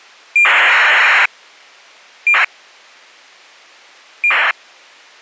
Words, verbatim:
(no speech)